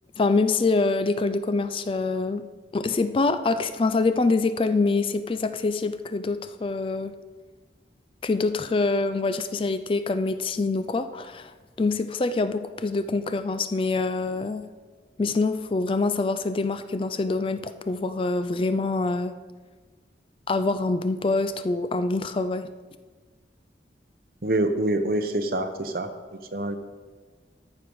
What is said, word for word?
Enfin, même si euh, l'école de commerce, euh, c'est pas, acc- enfin, ça dépend des écoles, mais c'est plus accessible que d'autres, euh, que d'autres, euh, on va dire, spécialités comme médecine ou quoi. Donc c'est pour ça qu'il y a beaucoup plus de concurrence. Mais, euh, mais sinon, il faut vraiment savoir se démarquer dans ce domaine pour pouvoir euh, vraiment euh, avoir un bon poste ou un bon travail. Oui, oui, oui, c'est ça, c'est ça. C'est vrai.